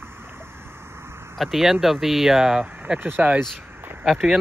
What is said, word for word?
At the end of the uh, exercise, after the end